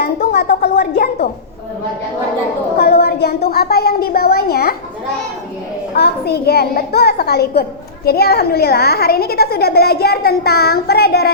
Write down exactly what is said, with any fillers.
Jantung atau keluar jantung? Keluar jantung. Keluar jantung. Apa yang dibawanya? Oksigen. Oksigen. Betul sekali, good. Jadi alhamdulillah hari ini kita sudah belajar tentang peredaran